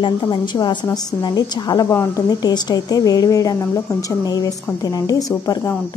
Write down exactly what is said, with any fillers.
ఇదంతా మంచి వాసన వస్తుందండి. చాలా బాగుంటుంది టేస్ట్ అయితే. వేడి వేడి అన్నంలో కొంచెం నెయ్యి వేసుకొని తినండి, సూపర్ గా ఉంటుంది.